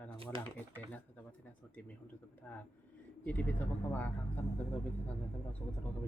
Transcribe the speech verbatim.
เรากำลังเอสเป็นและสัตว์วัฒนธรรมสติมีคนทุกประเทศอิติปิโสภควาทั้งสมองสัมปวิสังสัมปวิสังสัมปวิ